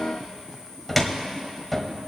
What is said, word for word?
(no speech)